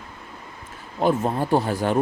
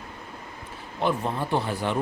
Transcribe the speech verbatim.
और वहाँ तो हज़ारों